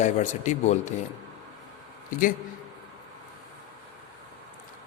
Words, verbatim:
Diversity बोलते हैं। ठीक है।